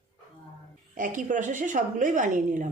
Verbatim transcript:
একই প্রসেসে সবগুলোই বানিয়ে নিলাম।